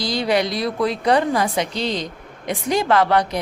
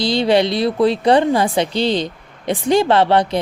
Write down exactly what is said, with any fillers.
की वैल्यू कोई कर ना सके, इसलिए बाबा कहते